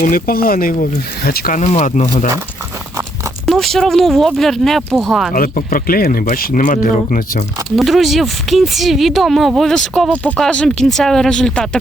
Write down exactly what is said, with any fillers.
Непоганий воблер. Гачка нема одного, так? Да? Ну, все одно воблер непоганий. Але проклеєний, бачиш, нема дирок no. на цьому. Ну, друзі, в кінці відео ми обов'язково покажемо кінцевий результат.